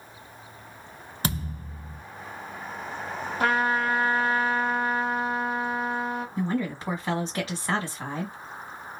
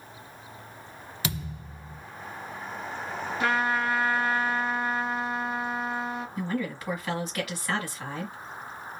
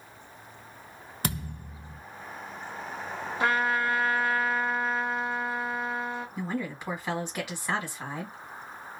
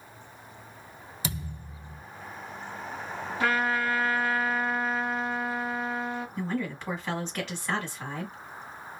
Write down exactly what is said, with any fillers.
No wonder the poor fellows get dissatisfied.